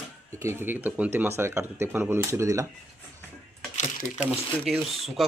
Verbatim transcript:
एक एक एक तर कोणते मसाले काढतो ते पण आपण विचारू दिला. तर पेटा मस्त की सुका